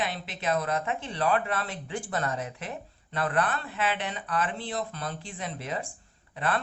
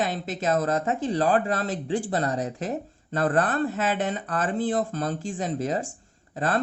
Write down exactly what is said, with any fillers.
Time पे क्या हो रहा था कि लॉर्ड राम एक ब्रिज बना रहे थे। Now Ram had an army of monkeys and bears. Ram